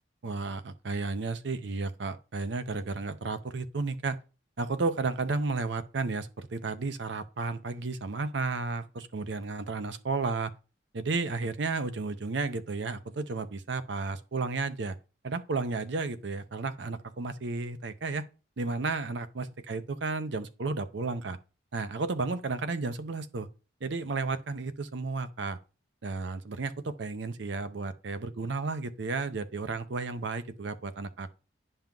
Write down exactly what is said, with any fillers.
Wah, kayaknya sih iya, Kak. Kayaknya gara-gara nggak teratur itu nih, Kak, aku tuh kadang-kadang melewatkan ya seperti tadi sarapan pagi sama anak, terus kemudian ngantar anak sekolah. Jadi akhirnya ujung-ujungnya gitu ya, aku tuh cuma bisa pas pulangnya aja. Kadang pulangnya aja gitu ya, karena anak aku masih T K ya, di mana anak aku masih T K itu kan jam sepuluh udah pulang, Kak. Nah, aku tuh bangun kadang-kadang jam sebelas tuh. Jadi melewatkan itu semua, Kak. Dan sebenarnya aku tuh pengen sih ya buat kayak berguna lah gitu ya, jadi orang tua yang baik gitu ya buat anak aku.